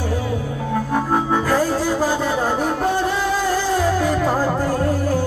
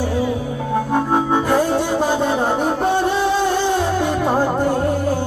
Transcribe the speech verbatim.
এই জীবনের